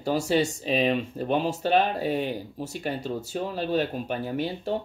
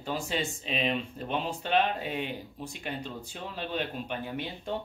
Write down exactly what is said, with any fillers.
Entonces, eh, les voy a mostrar eh, música de introducción, algo de acompañamiento.